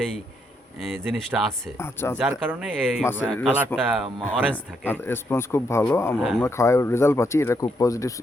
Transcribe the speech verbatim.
এই জিনিসটা আছে, যার কারণে এই কালারটা অরেঞ্জ থাকে। রেসপন্স খুব ভালো, আমরা খাওয়ার রেজাল্ট পাচ্ছি, এটা খুব পজিটিভ